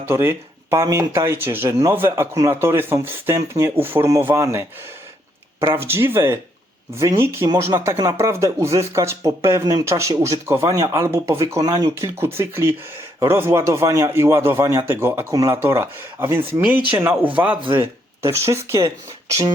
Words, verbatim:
Pamiętajcie, że nowe akumulatory są wstępnie uformowane. Prawdziwe wyniki można tak naprawdę uzyskać po pewnym czasie użytkowania albo po wykonaniu kilku cykli rozładowania i ładowania tego akumulatora. A więc miejcie na uwadze te wszystkie czynniki,